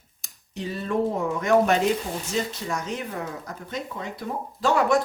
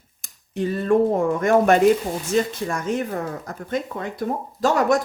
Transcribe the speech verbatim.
ils l'ont euh, réemballé pour dire qu'il arrive euh, à peu près correctement dans ma boîte.